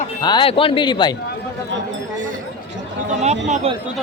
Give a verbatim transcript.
હા કોણ બીડી પાઈ